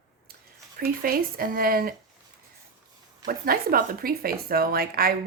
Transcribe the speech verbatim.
preface. And then what's nice about the preface though, like I